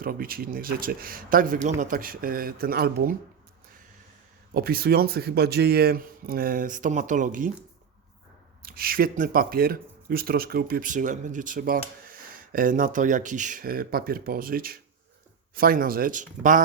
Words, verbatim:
robić innych rzeczy. Tak wygląda tak, ten album, opisujący chyba dzieje stomatologii. Świetny papier, już troszkę upieprzyłem, będzie trzeba na to jakiś papier położyć. Fajna rzecz.